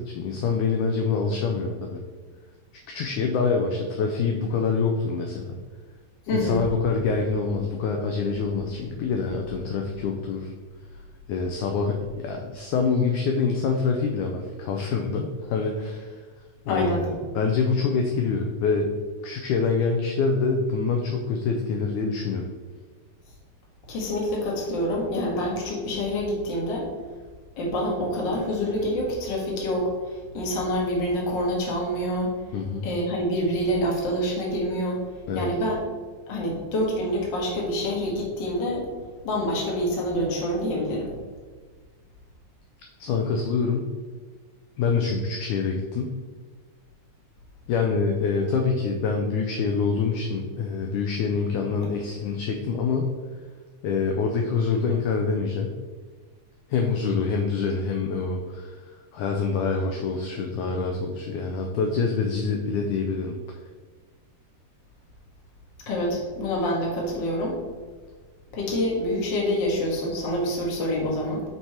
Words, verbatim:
Şimdi insan beyni bence buna alışamıyor tabii. Küçük şehir daha yavaş. Trafiği bu kadar yoktur mesela. İnsanlar bu kadar gergin olmaz, bu kadar aceleci olmaz. Çünkü bilirler atıyorum trafik yoktur. Ee, sabah, ya İstanbul gibi bir şeyde insan trafiği bile var kaldırımda. Hani, aynen. Bence bu çok etkiliyor ve küçük şehirden gelen kişiler de bundan çok kötü etkilenir diye düşünüyorum. Kesinlikle katılıyorum. Yani ben küçük bir şehre gittiğimde e, bana o kadar huzurlu geliyor ki trafik yok. İnsanlar birbirine korna çalmıyor. Hı hı. E, hani birbiriyle laf dalaşına girmiyor. Evet. Yani ben hani dört günlük başka bir şehre gittiğimde bambaşka bir insana dönüşüyorum diyebilirim. Sana katılıyorum. Ben de çünkü küçük şehre gittim. Yani e, tabii ki ben büyük şehirde olduğum için e, büyük şehrin imkanlarının eksikliğini çektim ama e, oradaki huzurda inkar edemeyeceğim. Hem huzuru hem düzeni hem o hayatın daha yavaş oluşu, daha rahat oluşu yani hatta cezbedici bile diyebilirim. Evet, buna ben de katılıyorum. Peki büyük şehirde yaşıyorsun. Sana bir soru sorayım o zaman.